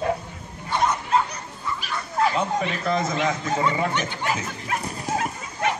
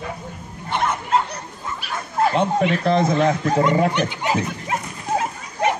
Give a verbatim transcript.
Lamppeli Kaisa lähti kuin raketti.